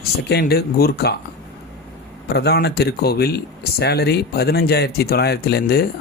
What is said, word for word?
second Gurkha பிரதான திருக்கோவில் salary பதினஞ்சாயிரத்தி தொள்ளாயிரத்துலேருந்து